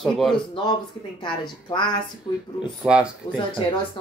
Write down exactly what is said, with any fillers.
E para os novos que tem cara de clássico, e para os anti-heróis